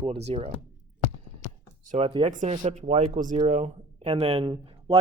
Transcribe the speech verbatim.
equal to zero. So at the x-intercept, y equals zero, and then